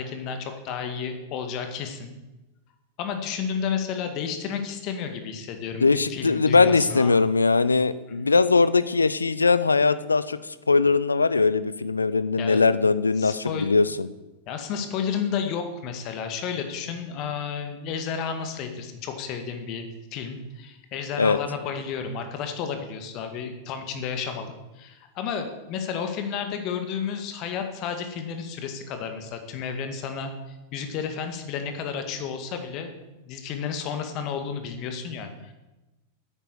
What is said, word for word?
Tekinden çok daha iyi olacağı kesin. Ama düşündüğümde mesela değiştirmek istemiyor gibi hissediyorum film Değişiklikleri ben de dünyasını abi. istemiyorum yani. Biraz oradaki yaşayacağın hayatı da az çok spoilerında var ya, öyle bir film evreninde Ya neler döndüğünü az çok spoil biliyorsun. ya aslında spoiler'ın da yok mesela. Şöyle düşün. eee, Ejderha Nasıl Eğitirsin? Çok sevdiğim bir film. Evet. Ejderhalarına bayılıyorum. Arkadaş da olabiliyorsun abi. Tam içinde yaşamadım. Ama mesela o filmlerde gördüğümüz hayat sadece filmlerin süresi kadar mesela. Tüm evreni sana Yüzükler Efendisi bile ne kadar açıyor olsa bile dizi filmlerin sonrasında ne olduğunu bilmiyorsun ya.